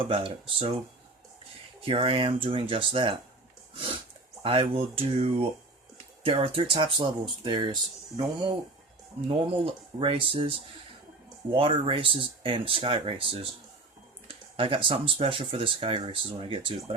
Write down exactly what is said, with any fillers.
about it. So here I am doing just that. I will do, there are three types of levels. There's normal, normal races, water races, and sky races. I got something special for the sky races when I get to it, but